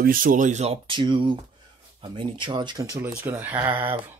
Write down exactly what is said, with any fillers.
Your solar is up to how many charge controller it's gonna have.